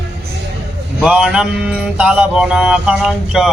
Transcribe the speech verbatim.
বনম তালবনা খনঞ্চ